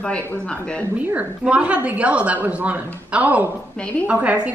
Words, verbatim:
bite was not good. Weird. Well, I had the yellow that was lemon. Oh, maybe? Okay, I see.